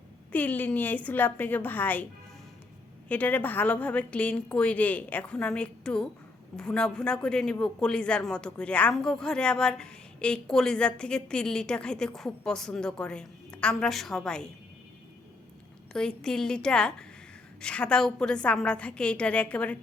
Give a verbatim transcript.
তিল্লি নিয়ে আইছিল আপনাকে ভাই, এটারে ভালোভাবে ক্লিন কইরে এখন আমি একটু ভুনা ভুনা করে নিব কলিজার মতো করে। আমগো ঘরে আবার এই কলিজার থেকে তিল্লিটা খাইতে খুব পছন্দ করে আমরা সবাই। তো এই তিল্লিটা সাদা উপরে চামড়া থাকে, এটারে একেবারে